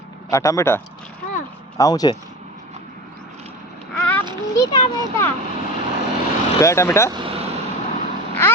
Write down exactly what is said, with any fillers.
આ ટામેટા હા આવું છે આ ટામેટા કયા ટામેટા